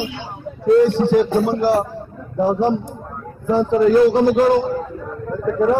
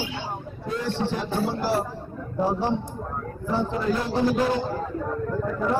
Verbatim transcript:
کې چې زمونږ دا غم ځان سره یو غم وګڼو